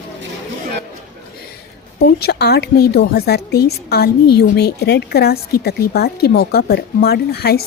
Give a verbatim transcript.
पुंछ आठ मई दो हज़ार तेईस आलमी यूम रेड क्रॉस की तकरीबात के मौका पर मॉडल हाई